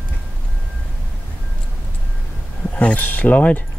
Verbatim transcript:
I'll slide.